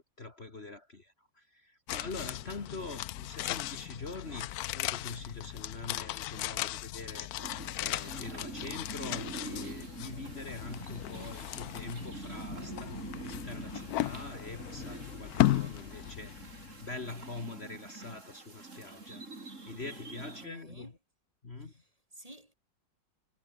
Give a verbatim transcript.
te la puoi godere appieno. Allora, intanto in sette undici giorni io ti consiglio, se non hai mai avuto modo di vedere eh, Genova Centro, di dividere anche un po' il tuo tempo fra stare, visitare la città e passarti qualche giorno invece bella, comoda e rilassata su una spiaggia. L'idea ti piace? Sì, mm? sì.